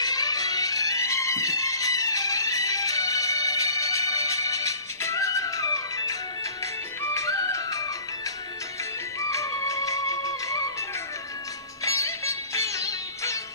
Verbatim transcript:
(no speech)